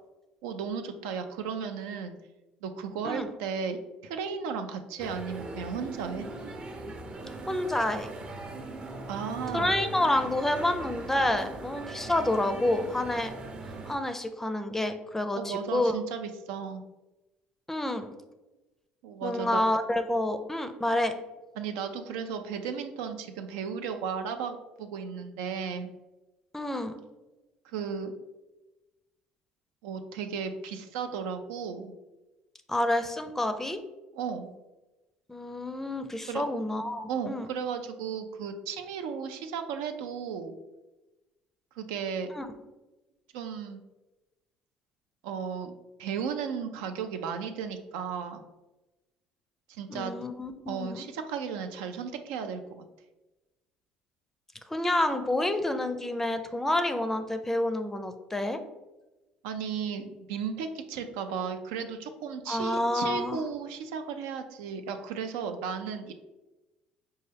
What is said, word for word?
어, 너무 좋다. 야, 그러면은 너 그거 할 응, 때 트레이너랑 같이 해? 아니면 그냥 혼자 해? 혼자 해. 아, 트레이너랑도 해봤는데 너무 비싸더라고. 한 해, 한 해씩 하는 게. 어, 맞아. 그래가지고, 진짜 비싸. 어, 응, 맞아. 나, 뭔가 내가, 응, 말해. 아니, 나도 그래서 배드민턴 지금 배우려고 알아보고 있는데, 응, 그, 어, 되게 비싸더라고. 아, 레슨값이? 어, 음, 그래, 비싸구나. 어, 응, 그래가지고 그 취미로 시작을 해도 그게 응, 좀, 어, 배우는 가격이 많이 드니까 진짜, 어, 음. 시작하기 전에 잘 선택해야 될 것 같아. 그냥 모임 드는 김에 동아리원한테 배우는 건 어때? 아니, 민폐 끼칠까 봐 그래도 조금 치, 아, 치고 시작을 해야지. 야, 그래서 나는